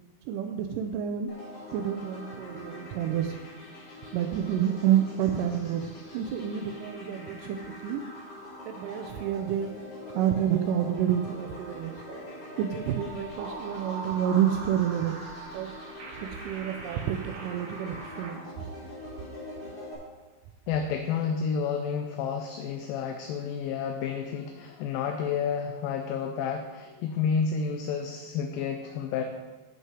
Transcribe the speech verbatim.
So long distance travel could be known for charges by people and or passengers. Also, any technology updates so quickly that buyers fear their car may become outdated within a few years. With the few vehicles even older models for relevant of such fear of rapid technological experience. Yeah, technology evolving fast is actually a benefit, not a, a drawback. It means users get better